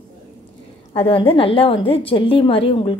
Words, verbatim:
அது வந்து நல்லா வந்து ஜெல்லி மாதிரி உங்களுக்கு